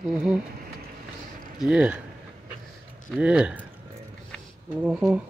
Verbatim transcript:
Mm-hmm. Yeah. Yeah. Mm-hmm.